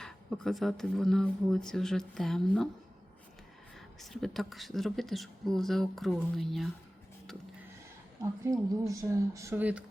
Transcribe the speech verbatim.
показати, бо на вулиці вже темно. Треба так зробити, щоб було заокруглення тут. Акрил дуже швидко